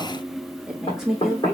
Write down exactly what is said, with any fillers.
It makes me feel great.